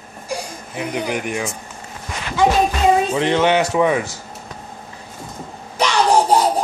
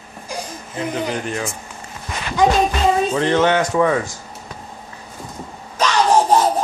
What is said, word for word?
End the video. What are your last words?